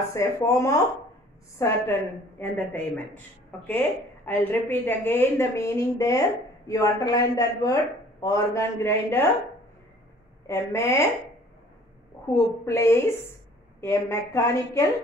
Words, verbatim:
as a form of certain entertainment. Okay, I'll repeat again the meaning there. You underline that word, organ grinder. A man who plays a mechanical